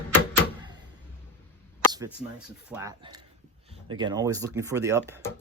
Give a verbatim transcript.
This fits nice and flat. Again, always looking for the up